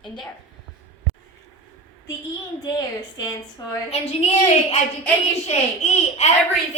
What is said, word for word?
and dare. The E in dare stands for Engineering, Education, E, everything.